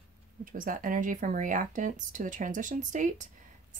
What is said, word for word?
which was that energy from reactance to the transition state. It's